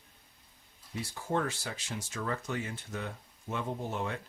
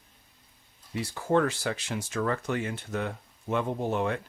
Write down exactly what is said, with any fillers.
these quarter sections directly into the level below it.